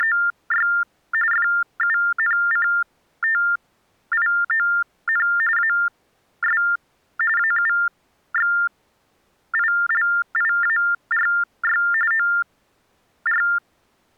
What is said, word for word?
(no speech)